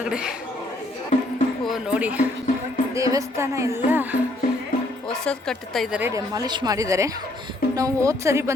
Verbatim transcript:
ಓ ನೋಡಿ, ದೇವಸ್ಥಾನ ಎಲ್ಲ ಹೊಸದು ಕಟ್ಟುತ್ತಾ ಇದ್ದಾರೆ, ಡೆಮಾಲಿಷ್ ಮಾಡಿದ್ದಾರೆ. ನಾವು ಹೋದ ಸರಿ ಬಂದು